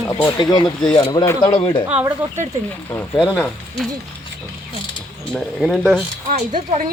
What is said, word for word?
അപ്പൊ ഒറ്റയ്ക്ക് വന്നിട്ട് ചെയ്യാണ്. ഇവിടെ അടുത്താണോ വീട്? പേരെന്നാ? എങ്ങനെയുണ്ട്?